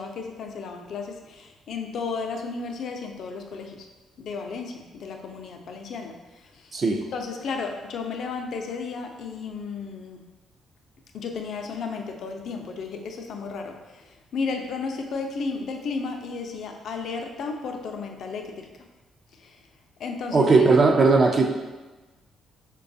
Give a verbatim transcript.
que se cancelaban clases en todas las universidades y en todos los colegios de Valencia, de la comunidad valenciana. Sí. Entonces, claro, yo me levanté ese día y mmm, yo tenía eso en la mente todo el tiempo. Yo dije, esto está muy raro. Mira el pronóstico del clima, del clima y decía alerta por tormenta eléctrica. Entonces, ok, perdón, perdón, aquí